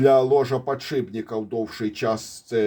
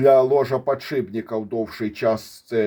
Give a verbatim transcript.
Для ложападшипнікаў доўшы час